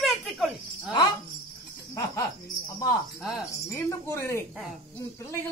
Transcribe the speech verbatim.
பொறுப்பேற்றுக்கொள். அம்மா மீண்டும் கூறுகிறேன், உன் பிள்ளைகள்